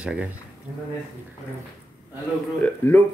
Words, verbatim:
Guys. Halo bro. Look.